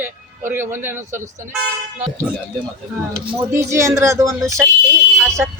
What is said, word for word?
ಅವರಿಗೆ ವಂದನೆ ಸಲ್ಲಿಸ್ತೇನೆ. ಮೋದಿಜಿ ಅಂದ್ರೆ ಅದು ಒಂದು ಶಕ್ತಿ, ಆ ಶಕ್ತಿ